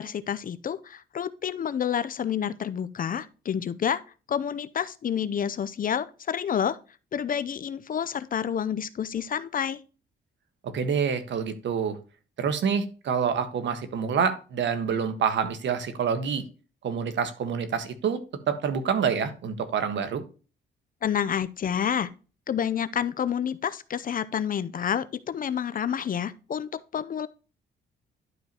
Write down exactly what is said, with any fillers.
Universitas itu rutin menggelar seminar terbuka dan juga komunitas di media sosial sering loh berbagi info serta ruang diskusi santai. Oke deh, kalau gitu. Terus nih, kalau aku masih pemula dan belum paham istilah psikologi, komunitas-komunitas itu tetap terbuka nggak ya untuk orang baru? Tenang aja, kebanyakan komunitas kesehatan mental itu memang ramah ya untuk pemula